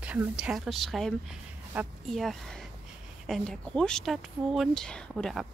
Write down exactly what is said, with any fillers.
Kommentare schreiben, ob ihr in der Großstadt wohnt oder ob